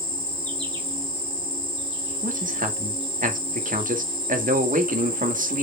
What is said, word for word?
What has happened? Asked the Countess, as though awakening from a sleep.